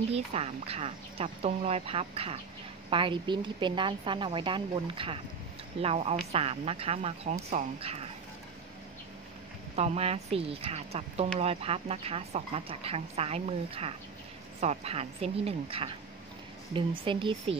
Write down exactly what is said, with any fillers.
ที่สามค่ะจับตรงรอยพับค่ะปลายริบบิ้นที่เป็นด้านสั้นเอาไว้ด้านบนค่ะเราเอาสามนะคะมาคล้องสองค่ะต่อมาสี่ค่ะจับตรงรอยพับนะคะสอดมาจากทางซ้ายมือค่ะสอดผ่านเส้นที่หนึ่งค่ะดึงเส้นที่สี่